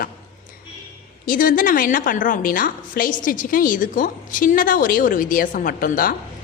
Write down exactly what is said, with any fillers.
இது வந்து நம்ம என்ன பண்ணுறோம் அப்படின்னா ஃப்ளை ஸ்டிச்சுக்கும் இதுக்கும் சின்னதாக ஒரே ஒரு வித்தியாசம் மட்டும்தான்.